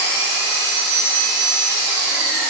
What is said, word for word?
(no speech)